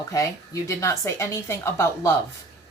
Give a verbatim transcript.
Okay? You did not say anything about love.